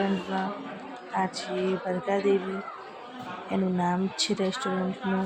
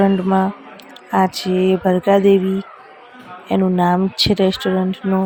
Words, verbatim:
રેસ્ટોરન્ટમાં આ છે ભરકા દેવી એનું નામ છે રેસ્ટોરન્ટનું.